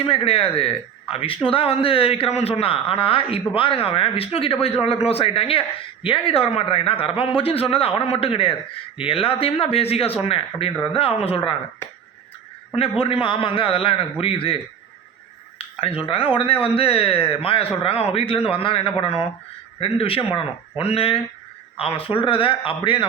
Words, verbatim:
கிடையாது. விஷ்ணு தான் வந்து விக்ரமன் சொன்னான். ஆனால் இப்போ பாருங்க, அவன் விஷ்ணு கிட்ட போய் நல்லா க்ளோஸ் ஆகிட்டாங்க, ஏன் கிட்ட வர மாட்டாங்க. நான் கர்ப்பாம்பூச்சின்னு சொன்னது அவனை மட்டும் கிடையாது, எல்லாத்தையும் தான் பேசிக்காக சொன்னேன் அப்படின்றத அவங்க சொல்கிறாங்க. உடனே பூர்ணிமா ஆமாங்க அதெல்லாம் எனக்கு புரியுது அப்படின்னு சொல்கிறாங்க. உடனே வந்து மாயா சொல்கிறாங்க, அவன் வீட்டிலேருந்து வந்தான்னு என்ன பண்ணணும், ரெண்டு விஷயம் பண்ணணும். ஒன்று, அவன் சொல்கிறத அப்படியே